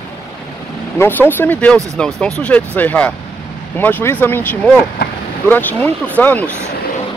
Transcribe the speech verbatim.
Não são semideuses não, estão sujeitos a errar. Uma juíza me intimou durante muitos anos